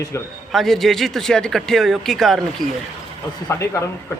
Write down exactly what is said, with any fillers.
ਇਸ ਗੱਲ ਹਾਂਜੀ ਰਜੇਸ਼ ਜੀ ਤੁਸੀਂ ਅੱਜ ਇਕੱਠੇ ਹੋਏ ਹੋ ਕੀ ਕਾਰਨ ਕੀ ਹੈ? ਅਸੀਂ ਸਾਡੇ ਕਾਰਨ